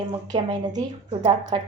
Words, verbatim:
ముఖ్యమైనది వృధా ఖర్చు